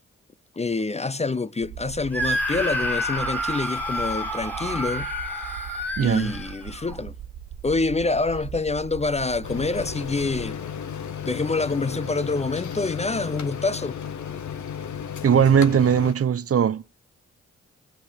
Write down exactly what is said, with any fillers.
eh, hace algo pio- hace algo más piola, como decimos acá en Chile, que es como tranquilo Ya. y disfrútalo. Oye, mira, ahora me están llamando para comer, así que dejemos la conversación para otro momento y nada, un gustazo. Igualmente me dio mucho gusto